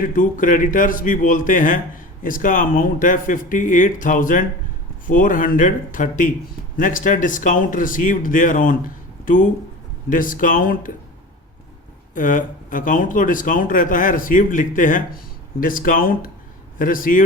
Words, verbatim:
To creditors भी बोलते हैं, इसका अमाउंट है fifty eight thousand four hundred thirty. Next है discount received there on to discount account, तो डिस्काउंट रहता है, रिसीव्ड लिखते हैं, डिस्काउंट रिसीव्ड